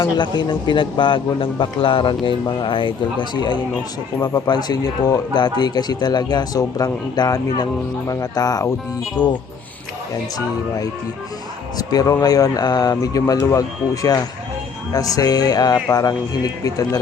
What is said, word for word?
Ang laki ng pinagbago ng Baclaran ngayon mga idol, kasi ayun o, so, kung mapapansin nyo po, dati kasi talaga sobrang dami ng mga tao dito. Yan si Whitey. Pero ngayon uh, medyo maluwag po siya kasi uh, parang hinigpitan na